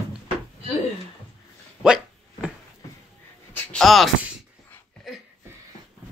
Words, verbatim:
What? Oh.